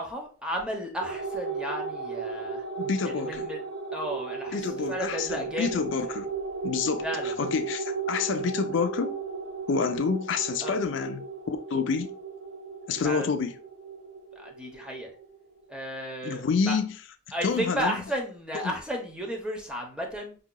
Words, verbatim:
صراحة عمل احسن يعني آه، بيتر من بوركر. من من اه انا بيتر حسيته بوركر فعلا، لا لا احسن بيتر جامد. بوركر بالظبط. لا لا اوكي، احسن بيتر بوركر هو اندرو، احسن اه سبايدر مان هو توبي، سبايدر مان هو فعلا توبي. دي دي حقيقة. أه... وي توم اي ثينك بقى هالاند احسن احسن يونيفرس عامة